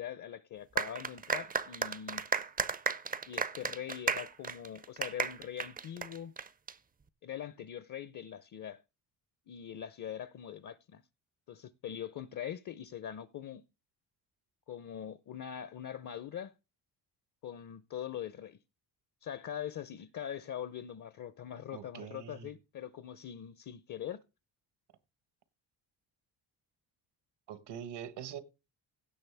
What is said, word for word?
a la que acababan de entrar y, y este rey era como, o sea, era un rey antiguo, era el anterior rey de la ciudad y la ciudad era como de máquinas. Entonces peleó contra este y se ganó como, como una, una armadura con todo lo del rey. O sea, cada vez así, y cada vez se va volviendo más rota, más rota, okay. más rota, así, pero como sin, sin querer. Ok, ese